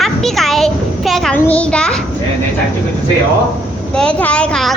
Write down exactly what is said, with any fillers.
앞비가일 배 갑니다. 네, 네, 잘 찍어주세요. 네, 잘 가.